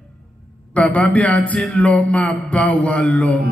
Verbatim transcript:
Bàbá bí a ti ń lọ máa bá wa lọ.